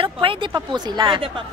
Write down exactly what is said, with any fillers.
Pero pwede pa po sila. Pwede pa po.